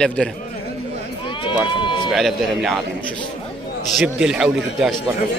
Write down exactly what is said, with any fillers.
آلاف درهم تبارك الله، سبعة آلاف درهم اللي عاطينه. شوف الجب ديال الحولي قداش تبارك الله.